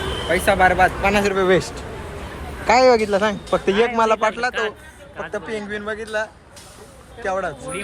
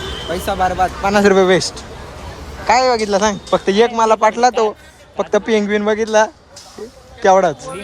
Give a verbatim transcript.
पैसा बरबाद, पन्नास रुपये वेस्ट. काय बघितलं सांग? फक्त एक मला पाटला तो, फक्त पेंग्विन बघितला केवढाच.